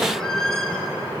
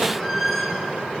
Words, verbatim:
(no speech)